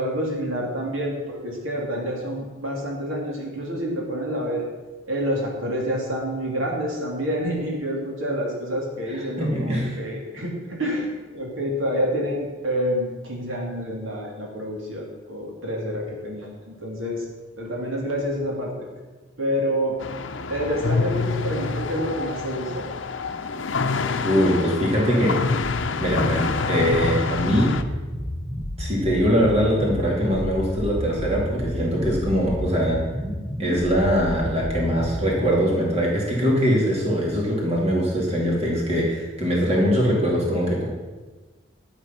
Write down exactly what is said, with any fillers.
Algo similar también, porque es que de verdad ya son bastantes años, incluso si te pones a ver, eh, los actores ya están muy grandes también y ves muchas de las cosas que dicen, ¿no? Como que, ok, todavía tienen eh, quince años en la, en la producción, o trece era que tenían, entonces pues, también es gracias a esa parte, pero eh, de Stranger Things, por ejemplo, ¿qué es lo que más te gusta? Uy, pues fíjate que, mira, mira, eh, a mí, si te digo la verdad, la temporada que más me gusta es la tercera, porque siento que es como, o sea, es la, la que más recuerdos me trae. Es que creo que es eso, eso es lo que más me gusta de Stranger Things, que, que me trae muchos recuerdos, como que